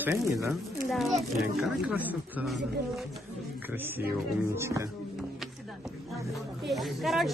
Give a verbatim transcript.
Фенни, да? Да. Какая красота. Красиво, умничка. Короче,